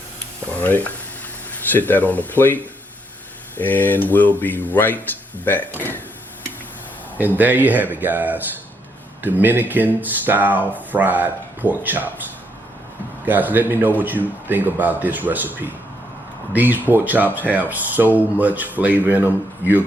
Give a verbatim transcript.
All right, sit that on the plate, and we'll be right back. And there you have it, guys. Dominican style fried pork chops. Guys, let me know what you think about this recipe. These pork chops have so much flavor in them. You're